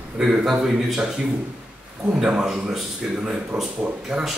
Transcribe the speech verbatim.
regretatul Emil Ciachivu. Cum ne-am ajuns noi să scrie de noi prosport? Chiar așa.